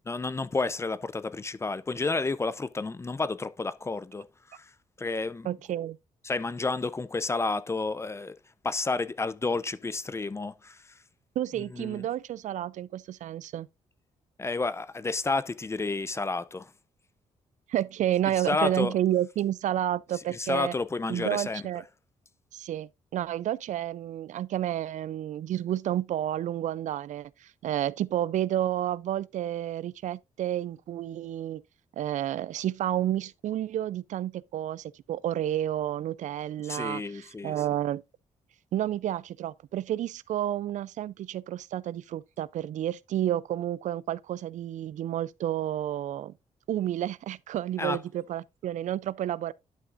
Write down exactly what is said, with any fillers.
No, no- non può essere la portata principale. Poi in generale io con la frutta non, non vado troppo d'accordo, perché, Ok. sai, mangiando comunque salato, eh, passare di- al dolce più estremo. Tu sei team mm, dolce o salato in questo senso? eh, guarda, ad estate ti direi salato. Ok, no, Il io credo anche salato, io, team salato, sì, il salato lo perché puoi il mangiare dolce, sempre. sì, no, il dolce mm, anche a me mm, disgusta un po' a lungo andare. Eh, tipo, vedo a volte ricette in cui eh, si fa un miscuglio di tante cose, tipo Oreo, Nutella. Sì, sì, sì. eh, Non mi piace troppo, preferisco una semplice crostata di frutta per dirti, o comunque un qualcosa di, di molto umile, ecco, a Eh, livello ma di preparazione, non troppo elaborato.